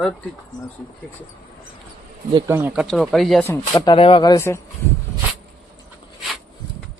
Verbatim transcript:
દેખો અહીંયા કચરો કરી જાય છે, કટાર એવા કરે છે.